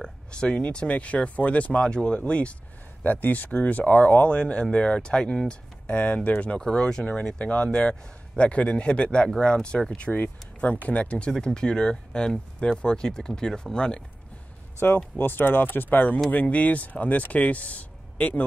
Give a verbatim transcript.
So you need to make sure for this module at least that these screws are all in and they're tightened and there's no corrosion or anything on there that could inhibit that ground circuitry from connecting to the computer and therefore keep the computer from running. So we'll start off just by removing these. On this case, eight millimeter